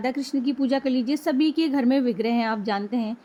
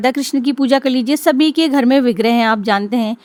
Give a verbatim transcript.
राधा कृष्ण की पूजा कर लीजिए। सभी के घर में विग्रह हैं, आप जानते हैं।